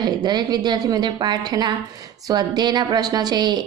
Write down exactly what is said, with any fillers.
દરેક વિદ્યાર્થી મિત્રો પાઠના સ્વાધ્યાયના પ્રશ્ન છે